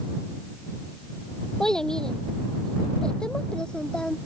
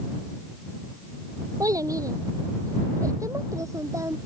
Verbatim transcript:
Hola, miren, estamos presentando